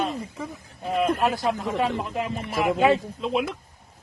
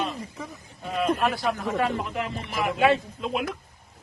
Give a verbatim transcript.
على سبيل المثال مقدار من لا لو لك